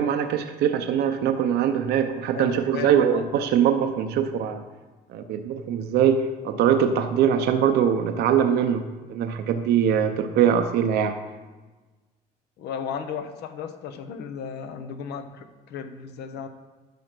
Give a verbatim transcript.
معانا كاش كتير عشان نعرف ناكل من عنده هناك، وحتى نشوفه ازاي ونخش المطبخ ونشوفه بيطبخهم ازاي أو طريقة التحضير عشان برضو نتعلم منه، لأن الحاجات دي تربية أصيلة يعني. و- وعندي واحد صاحبي يا اسطى شغال عند جمعة كريب في الزقازيق.